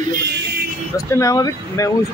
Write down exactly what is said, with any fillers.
Video बनाएंगे। रास्ते में आऊँ अभी मैं हूँ